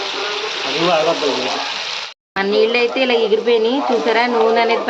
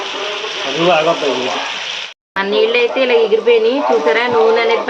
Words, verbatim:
నీళ్ళు అయితే ఇలా ఎగిరిపోయినాయి చూసారా, నూనె అనేది